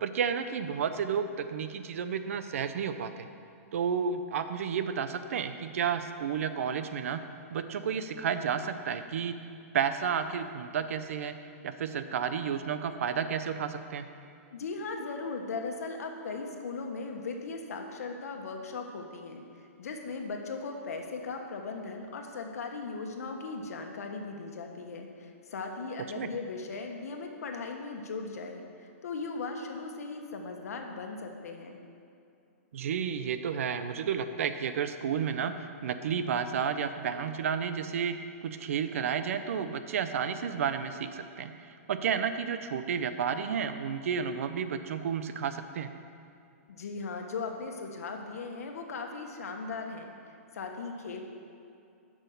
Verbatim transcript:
पर क्या है ना कि बहुत से लोग तकनीकी चीज़ों में इतना सहज नहीं हो पाते। तो आप मुझे ये बता सकते हैं कि क्या स्कूल या कॉलेज में ना बच्चों को ये सिखाया जा सकता है कि पैसा आखिर घूमता कैसे है या फिर सरकारी योजनाओं का फ़ायदा कैसे उठा सकते हैं? जी हाँ, जरूर। दरअसल अब कई स्कूलों में वित्तीय साक्षरता वर्कशॉप होती हैं, जिसमें बच्चों को पैसे का प्रबंधन और सरकारी योजनाओं की जानकारी भी दी जाती है। साथ ही सच अगर में? ये विषय नियमित पढ़ाई में जुड़ जाए, तो युवा शुरू से ही समझदार बन सकते हैं। जी, ये तो है। मुझे तो लगता है कि अगर स्कूल में ना नकली बाज़ार या बैंक चलाने जैसे कुछ खेल कराए जाएँ तो बच्चे आसानी से इस बारे में सीख सकते हैं। और क्या है ना कि जो छोटे व्यापारी हैं, उनके अनुभव भी बच्चों को हम सिखा सकते हैं। जी हाँ, जो आपने सुझाव दिए हैं वो काफी शानदार हैं। साथ ही खेल